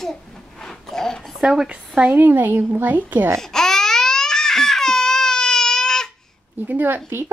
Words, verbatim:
So exciting that you like it. You can do it. Beep.